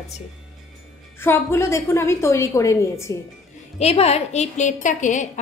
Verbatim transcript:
আছে। সবগুলো দেখুন আমি তৈরি করে নিয়েছি। এবার এই প্লেটটাকে